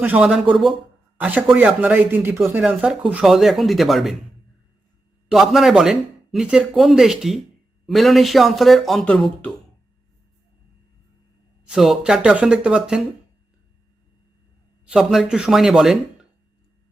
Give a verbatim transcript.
সমাধান করব। আশা করি আপনারা এই তিনটি প্রশ্নের অ্যান্সার খুব সহজে এখন দিতে পারবেন। তো আপনারাই বলেন, নিচের কোন দেশটি মেলানেশিয়া অঞ্চলের অন্তর্ভুক্ত? সো চারটি অপশন দেখতে পাচ্ছেন। সো আপনারা একটু সময় নিয়ে বলেন।